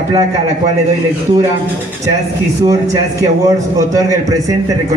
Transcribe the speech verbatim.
La placa a la cual le doy lectura, Chasqui Sur Chasqui Awards otorga el presente reconocimiento